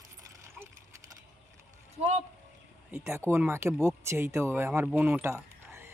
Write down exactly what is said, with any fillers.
এই দেখো ওর মাকে বকছে, এই তো আমার বোন ওটা।